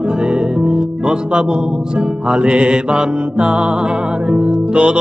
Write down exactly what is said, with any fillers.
Nos vamos a levantar todos.